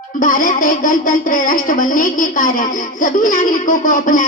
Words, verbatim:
भारत एक गणतंत्र राष्ट्र बनने के कारण सभी नागरिकों को अपना